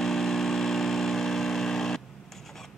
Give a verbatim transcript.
(no speech)